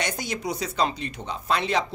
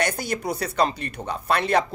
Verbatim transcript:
ऐसे ये process complete होगा। फाइनली आपको